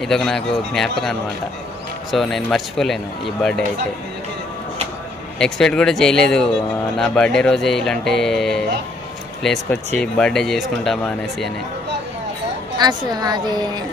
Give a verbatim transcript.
ఇదొక నాకు జ్ఞాపకం అనమాట. సో నేను మర్చిపోలేను ఈ బర్త్డే అయితే. ఎక్స్పెక్ట్ కూడా చేయలేదు నా బర్త్డే రోజే ఇలాంటి ప్లేస్కి వచ్చి బర్త్డే చేసుకుంటామా అనేసి అని. అసలు అది